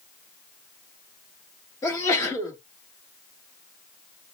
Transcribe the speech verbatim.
(no speech)